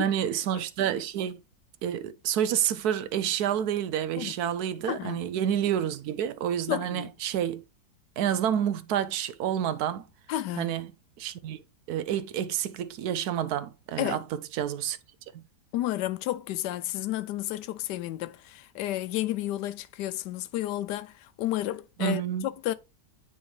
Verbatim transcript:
Hani sonuçta şey e, sonuçta sıfır eşyalı değildi, ev eşyalıydı. Hani yeniliyoruz gibi. O yüzden Çok iyi. hani şey en azından muhtaç olmadan hani şey e, e- eksiklik yaşamadan e, Evet. atlatacağız bu süreci. Umarım çok güzel. Sizin adınıza çok sevindim. Ee, yeni bir yola çıkıyorsunuz. Bu yolda umarım Hı e, hı. çok da